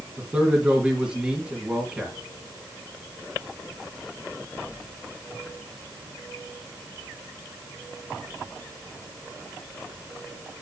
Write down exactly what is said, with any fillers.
The third adobe was neat and well kept.